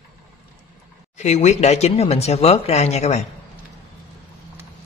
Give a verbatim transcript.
Khi huyết đã chín thì mình sẽ vớt ra nha các bạn.